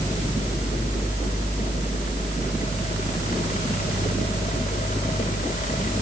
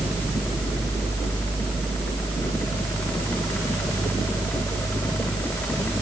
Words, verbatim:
(no speech)